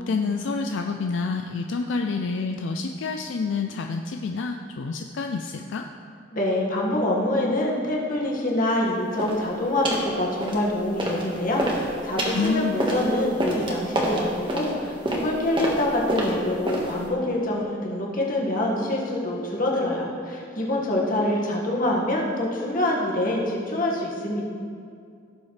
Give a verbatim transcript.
이때는 서류 작업이나 일정 관리를 더 쉽게 할 수 있는 작은 팁이나 좋은 습관이 있을까? 네, 반복 업무에는 태블릿이나 일정 자동화 도구가 정말 도움이 되는데요. 자주 쓰는 음, 문서는 미리 양식을 남기고 구글 캘린더 같은 앱으로 반복 일정을 등록해두면 실수도 줄어들어요. 기본 절차를 자동화하면 더 중요한 일에 집중할 수 있습니다.